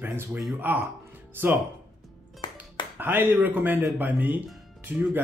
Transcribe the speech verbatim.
depends where you are. So highly recommended by me to you guys.